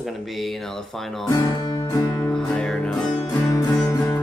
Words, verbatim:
It's gonna be, you know, the final higher note.